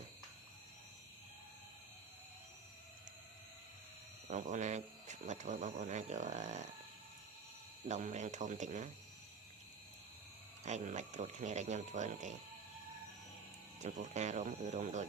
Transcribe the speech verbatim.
បងប្អូនអាចបើធ្វើបងប្អូនអាចយកដុំរាងធំតិចណាហើយមិនបាច់ត្រួតគ្នាដូចខ្ញុំធ្វើទេចំពោះការរុំគឺរុំដូច